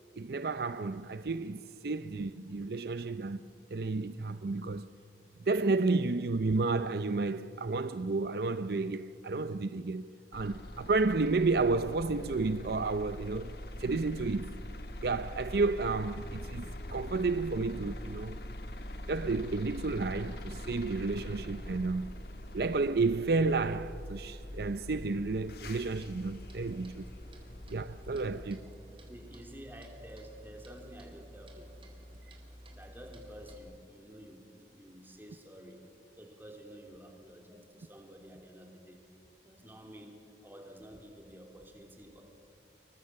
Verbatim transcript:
it never happened, I feel it saved the, the relationship than telling you it happened. Because definitely you you will be mad and you might, I want to go, I don't want to do it again, I don't want to do it again. And apparently maybe I was forced into it, or I was, you know, seduced into it. Yeah, I feel um it is comfortable for me to, you know, just a, a little lie to save the relationship, and um, like call it a fair lie to sh- and save the rela- relationship, you know, to tell you the truth. Yeah, that's what I feel. You, you see, I, there's, there's something I do tell people, that just because you, you know you you say sorry, just because you know you apologize to somebody at the end of the day, does not mean, or does not give you the opportunity or